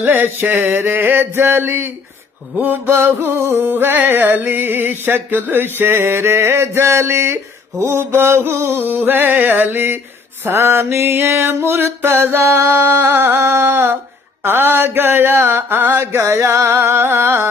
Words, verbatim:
शेरे जली हुबहू है अली, शक्ल शेरे जली हुबहू है अली। सानिए मुर्तजा आ गया आ गया।